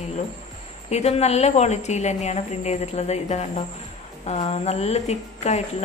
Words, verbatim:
ഇതും നല്ല ക്വാളിറ്റിയിൽ തന്നെയാണ് പ്രിന്റ് ചെയ്തിട്ടുള്ളത്. ഇത് കണ്ടോ, നല്ല തിക്കായിട്ടുള്ള